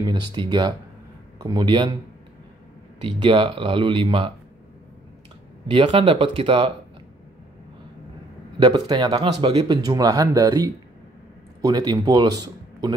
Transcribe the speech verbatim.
minus tiga, kemudian tiga, lalu lima. Dia kan dapat kita dapat kita nyatakan sebagai penjumlahan dari unit impuls.